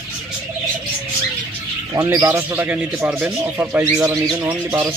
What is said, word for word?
Only বারোশো টাকা নিতে পারবেন। অফার প্রাইসে যারা নেবেন অনলি বারোশো